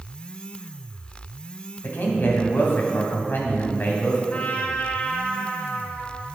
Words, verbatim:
The king gave him Wilfred for a companion and they both